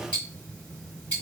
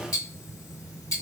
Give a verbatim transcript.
(no speech)